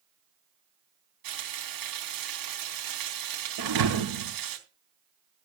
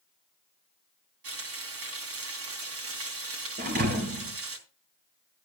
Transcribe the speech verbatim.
(no speech)